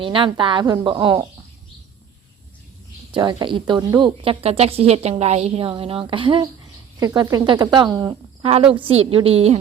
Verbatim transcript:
มีน้ำตาเพิ่นบ่ออกจอยกับอีตนลูกจักกะจักสิเฮ็ดจังใดพี่น้องไอ้น้องก็คือก็ถึงก็ต้องพาลูกฉีดอยู่ดี